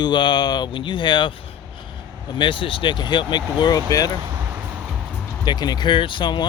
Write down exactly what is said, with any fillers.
Uh, when you have a message that can help make the world better, that can encourage someone,